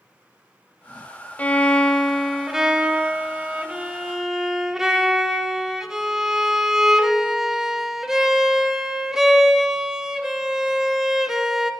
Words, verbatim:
(no speech)